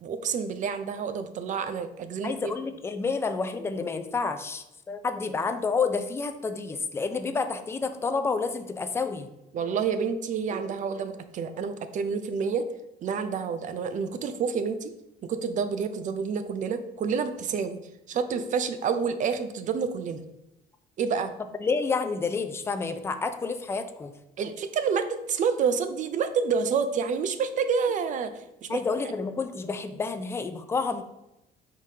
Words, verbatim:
واقسم بالله عندها عقده وبتطلعها، انا اجزم عايزه اقول لك المهنه الوحيده اللي ما ينفعش حد يبقى عنده عقده فيها التدريس، لان بيبقى تحت ايدك طلبه ولازم تبقى سوي. والله يا بنتي هي عندها عقده، متاكده، انا متاكده مليون في الميه انها عندها عقده. انا من كتر الخوف يا بنتي، من كتر الضرب اللي هي بتضربه لينا كلنا، كلنا بالتساوي، شاطر فاشل اول اخر، بتضربنا كلنا. ايه بقى؟ طب ليه يعني؟ ده ليه؟ مش فاهمه، هي بتعقدكم ليه في حياتكم؟ الفكره ان ماده اسمها الدراسات دي دي ماده دراسات، يعني مش محتاجه مش عايزه اقول لك محتاجه انا ما كنتش بحبها نهائي، بكرهها